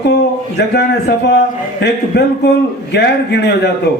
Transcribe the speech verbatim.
को जगह ने सफा एक बिल्कुल गैर गिणियो जातो।